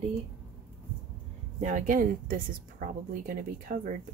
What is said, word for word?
Now again, this is probably going to be covered